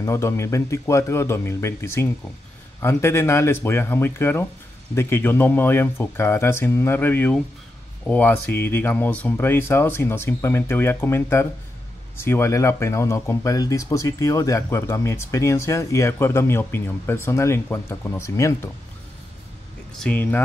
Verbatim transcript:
no dos mil veinticuatro o dos mil veinticinco. Antes de nada les voy a dejar muy claro de que yo no me voy a enfocar haciendo una review o así digamos un revisado, sino simplemente voy a comentar si vale la pena o no comprar el dispositivo de acuerdo a mi experiencia y de acuerdo a mi opinión personal en cuanto a conocimiento. Sin nada